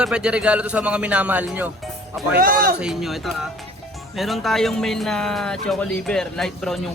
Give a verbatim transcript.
Pwede regalo to sa mga minamahal nyo. Papakita ko lang sa inyo. Ito ha. Meron tayong male na choco liver, light brown yung